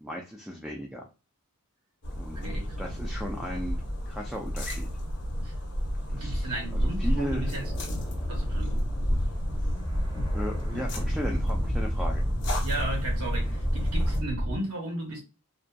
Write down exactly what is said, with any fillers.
Meist ist es weniger. Und okay. Das ist schon ein krasser Unterschied. Gibt es denn einen also Grund, viele, warum du dich jetzt... Also, äh, ja, stell eine, stell eine Frage. Ja, sorry. Gibt es einen Grund, warum du bis